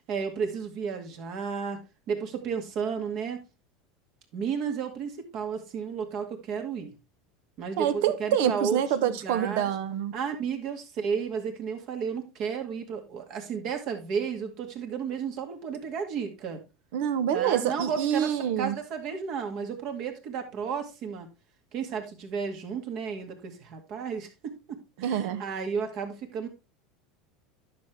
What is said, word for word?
É, eu preciso viajar. Depois estou pensando, né? Minas é o principal, assim, o local que eu quero ir. Mas É, e depois eu tem quero ir para tempos, né, que eu outros tô te lugares. convidando. Ah, amiga, eu sei, mas é que nem eu falei, eu não quero ir para. Assim, dessa vez eu tô te ligando mesmo só para poder pegar dica. Não, Tá? beleza. Não vou ficar na sua E, casa dessa vez, não, mas eu prometo que da próxima, quem sabe se eu estiver junto, né, ainda com esse rapaz, e- aí eu acabo ficando